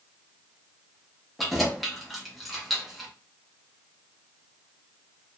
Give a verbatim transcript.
(no speech)